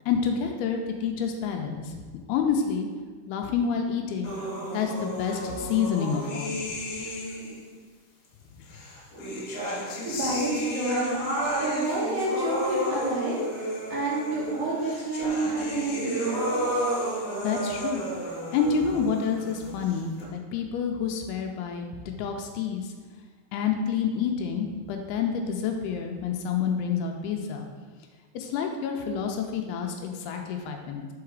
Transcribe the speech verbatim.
And together they teach us balance. Honestly, laughing while eating, that's the best seasoning of all. But you are really a joking alcoholic and you always win happiness game. That's true. And you know what else is funny? Like people who swear by detox teas and clean eating, but then they disappear when someone brings out pizza. It's like your philosophy lasts exactly five minutes.